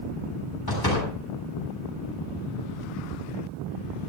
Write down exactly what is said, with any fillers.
(no speech)